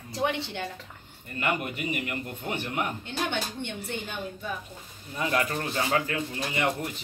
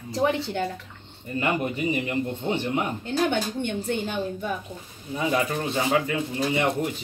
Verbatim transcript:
Tewali kirala. Enamba ojinyemya mbufunze mama. Enamba gikumye mzee nawe mvako. Nanga atuluza mbadde nkunonya ko